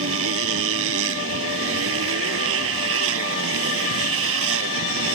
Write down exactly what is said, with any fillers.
(no speech)